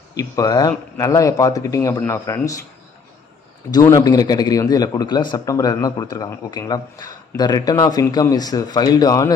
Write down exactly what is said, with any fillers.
இப்போ நல்லா பார்த்துக்கிட்டிங்க அப்படின்னா ஃப்ரெண்ட்ஸ், ஜூன் அப்படிங்கிற கேட்டகரி வந்து இதில் கொடுக்கல, செப்டம்பர் தான் கொடுத்துருக்காங்க. ஓகேங்களா. த return of income is filed on